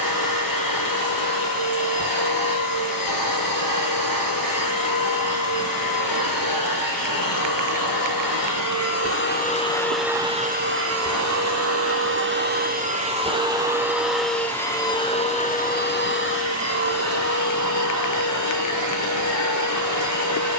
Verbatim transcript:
(no speech)